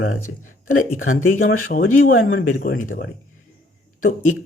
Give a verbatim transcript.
আছে, তাহলে এখান থেকে আমরা সহজেই ওয়াই এর মান বের করে নিতে পারি। তো